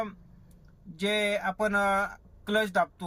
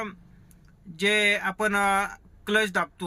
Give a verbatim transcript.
जे आपण क्लच दाबतो